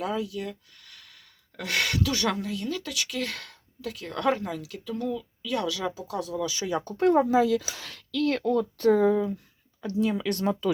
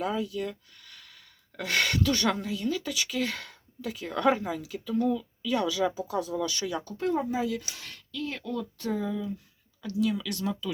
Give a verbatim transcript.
Є дуже в неї ниточки, такі гарненькі, тому я вже показувала, що я купила в неї. І от одним із моточків